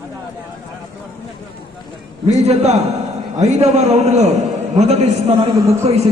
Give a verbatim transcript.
మీ జత ఐదవ రౌండ్ లో మొదటి స్థానానికి ముప్పై